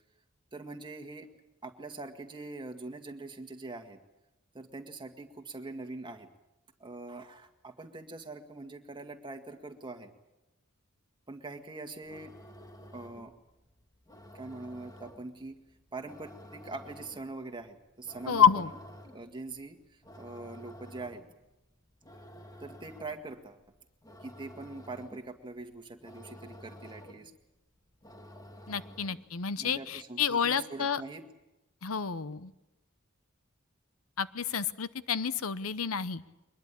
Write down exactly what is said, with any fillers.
तर म्हणजे हे आपल्यासारखे जे अ, जुन्या जनरेशनचे जे आहेत, तर त्यांच्यासाठी खूप सगळे नवीन आहेत. अ, आपण त्यांच्यासारखं म्हणजे करायला ट्राय तर करतो आहे. पण काही-काही असे अ, काय म्हणूयात आपण, की पारंपरिक आपले जे सण वगैरे आहेत, तर हो, सणांना पण हो. अ, जेन झी अ, लोकं जे आहेत, तर ते ट्राय करतात, की ते पण पारंपरिक आपला वेशभूषा त्या दिवशी तरी करतील ॲट लीस्ट. नक्की, नक्की. म्हणजे म्हणजे आपली ती संस्कृतीला ओळख अ, सोडत नाहीत. हो. आपली संस्कृती त्यांनी सोडलेली नाही.